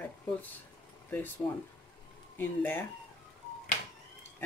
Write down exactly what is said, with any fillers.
I put this one in there